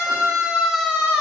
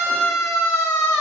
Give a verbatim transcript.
(no speech)